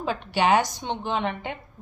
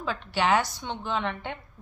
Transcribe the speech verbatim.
but gas ముగ్గు అని అంటే